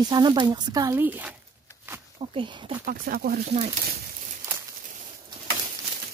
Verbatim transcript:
Di sana banyak sekali. Oke, terpaksa aku harus naik.